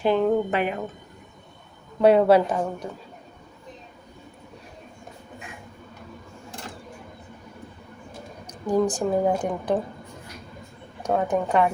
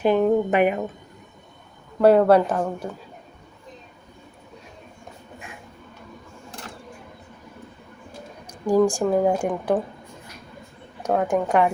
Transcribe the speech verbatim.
Kay bayaw. Bayaw ba ang tawag dun? Linisin na natin to. Ito ating kanin.